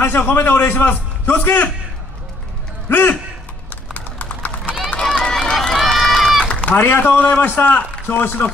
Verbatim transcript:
感謝を込めてお礼します。気をつけ礼。ありがとうございました。調子の